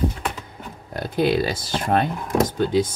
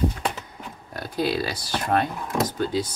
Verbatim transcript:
Okay, let's try. Let's put this